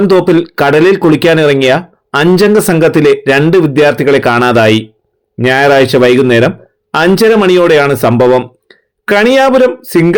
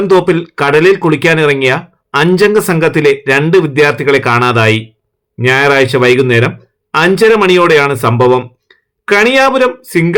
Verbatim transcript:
തോപ്പിൽ കടലിൽ കുളിക്കാനിറങ്ങിയ അഞ്ചംഗ സംഘത്തിലെ രണ്ട് വിദ്യാർത്ഥികളെ കാണാതായി. ഞായറാഴ്ച വൈകുന്നേരം അഞ്ചര മണിയോടെയാണ് സംഭവം. കണിയാപുരം സിംഗ